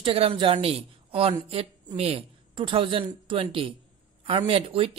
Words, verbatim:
Instagram journey on eighth May two thousand twenty are made with